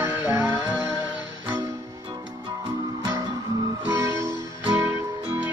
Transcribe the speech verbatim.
(no speech)